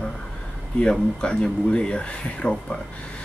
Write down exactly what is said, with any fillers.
Dia mukanya bule ya, Eropa.